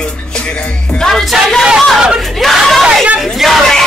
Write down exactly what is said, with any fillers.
Got to check it out!